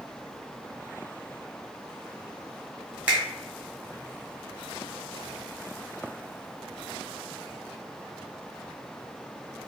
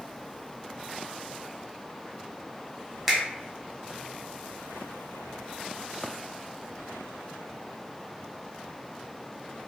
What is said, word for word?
(no speech)